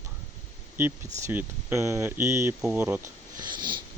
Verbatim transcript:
і підсвіт, і поворот.